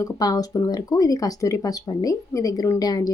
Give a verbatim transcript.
ఒక పావు స్పూన్ వరకు ఇది కస్తూరి పసుపు అండి, మీ దగ్గర ఉంటే యాడ్